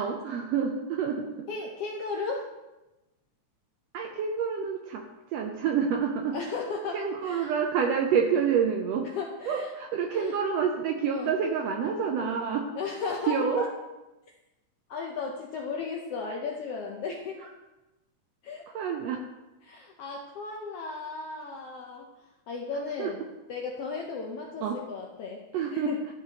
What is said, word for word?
캥, 캥거루? 아니 캥거루는 작지 않잖아. 캥거루가 가장 대표되는 거. 그리고 캥거루 봤을 때 귀엽다 응. 생각 안 하잖아. 귀여워? 아니, 나 진짜 모르겠어. 알려주면 안 돼? 코알라. 아, 코알라. 아, 이거는 내가 더 해도 못 맞췄을 것 어. 같아.